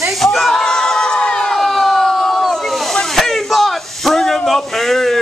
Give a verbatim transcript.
Let's go! Bring in the pain!